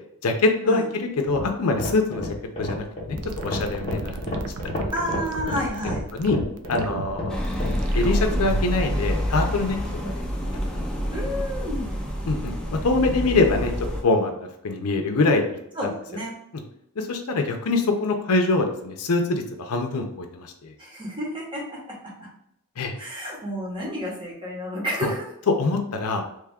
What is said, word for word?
ジャケットは着るけど、あくまでスーツのジャケットじゃなくてね、ちょっとおしゃれめなしたジャああ、はいはい。ケットに、あの、襟シャツは着ないで、タートルネックとかでうーん。うんうん。ま、遠目で見ればね、ちょっとフォーマルな服に見えるぐらいで行っそうたんですよ。ですね。うん。で、そしたら逆にそこの会場はですね、スーツ率が半分を超えてまして。ええ。もう何が正解なのか。そう、と思ったら